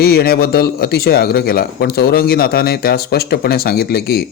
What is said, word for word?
येण्याबद्दल अतिशय आग्रह केला, पण चौरंगीनाथाने त्यास स्पष्टपणे सांगितले की